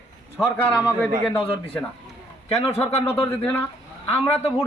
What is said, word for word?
সরকার আমাকে এদিকে নজর দিছে না। কেন সরকার নজর দিচ্ছে না? আমরা তো